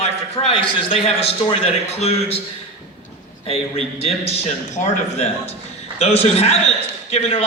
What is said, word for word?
life to Christ is they have a story that includes a redemption part of that. Those who haven't given their life